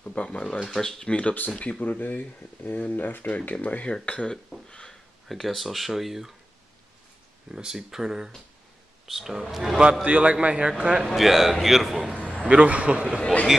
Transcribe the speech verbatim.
about my life. I should meet up some people today, and after I get my hair cut, I guess I'll show you messy printer stuff. Bob, do you like my haircut? Yeah, beautiful. Beautiful. Well,